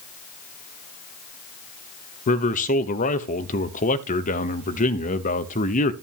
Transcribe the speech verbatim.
Rivers sold the rifle to a collector down in Virginia about three years